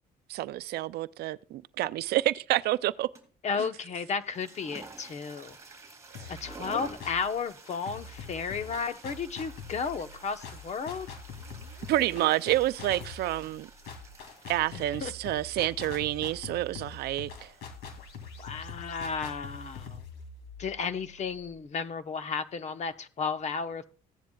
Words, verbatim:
Some of the sailboat that got me sick, I don't know. Okay, that could be it too. A twelve-hour long ferry ride? Where did you go? Across the world? Pretty much. It was, like, from Athens to Santorini, so it was a hike. Wow. Did anything memorable happen on that twelve-hour